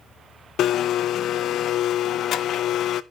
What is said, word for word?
(no speech)